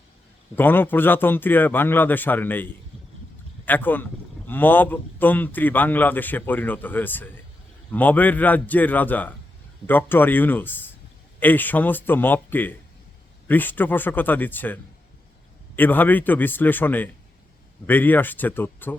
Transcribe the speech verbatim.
গণপ্রজাতন্ত্রী বাংলাদেশ আর নেই, এখন মবতন্ত্রী বাংলাদেশে পরিণত হয়েছে। মবের রাজ্যের রাজা ডক্টর ইউনূস এই সমস্ত মবকে পৃষ্ঠপোষকতা দিচ্ছেন। এভাবেই তো বিশ্লেষণে বেরিয়ে আসছে তথ্য।